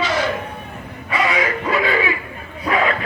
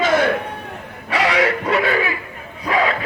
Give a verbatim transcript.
এই পুলিশ